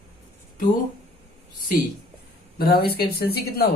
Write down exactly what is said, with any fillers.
to सी बराबर इसका efficiency कितना हुआ